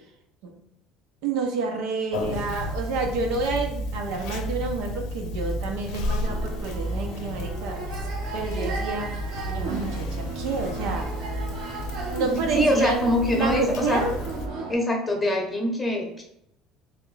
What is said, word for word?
No se arregla, o sea, yo no voy a hablar mal de una mujer porque yo también he pasado por procesos en que marica, pero yo decía, una muchacha, ¿qué? O sea, no parecía. Sí, o sea, como que uno dice, o sea, exacto, de alguien que,